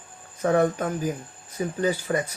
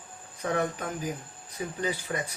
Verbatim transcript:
सरलतम भिन्न, simplest fraction.